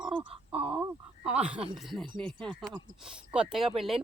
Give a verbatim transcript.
అంటుందండి. కొత్తగా పెళ్ళైన